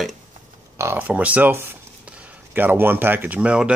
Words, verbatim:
Uh, for myself, got a one package mail day.